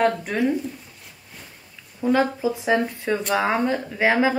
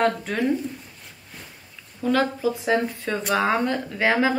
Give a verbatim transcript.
Dünn, hundert Prozent für warme, wärmere